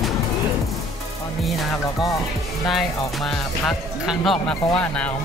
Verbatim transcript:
ตอนนี้นะครับเราก็ได้ออกมาพักข้างนอกนะเพราะว่าหนาว